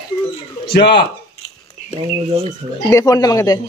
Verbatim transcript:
চা দে ফোনটা আমাকে দে।